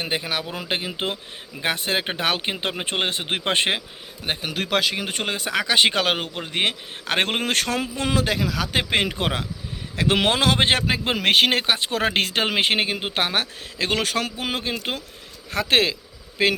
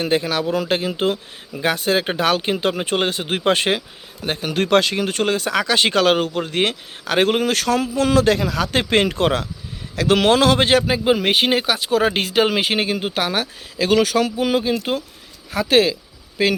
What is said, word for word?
দেখেন আবরণটা কিন্তু গাছের একটা ডাল কিন্তু আপনি চলে গেছে দুই পাশে, দেখেন দুই পাশে কিন্তু চলে গেছে আকাশি কালারের উপর দিয়ে। আর এগুলো কিন্তু সম্পূর্ণ দেখেন হাতে পেন্ট করা, একদম মনে হবে যে আপনি একবার মেশিনে কাজ করা, ডিজিটাল মেশিনে কিন্তু তা না, এগুলো সম্পূর্ণ কিন্তু হাতে পেন্ট